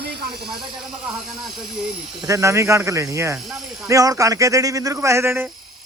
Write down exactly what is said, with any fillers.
ਨਵੀਂ ਕਣਕ ਮੈਂ ਤਾਂ ਕਹਿੰਦਾ ਮੈਂ ਕਹਾ ਕਹਿੰਦਾ ਅੰਕਲ ਜੀ ਇਹ ਨਹੀਂ ਅੱਛਾ ਨਵੀਂ ਕਣਕ ਲੈਣੀ ਹੈ ਨਹੀਂ ਹੁਣ ਕਣਕੇ ਦੇਣੀ ਬਿੰਦਰ ਕੋ ਪੈਸੇ ਦੇਣੇ